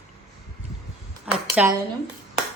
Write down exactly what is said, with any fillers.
അച്ചായനും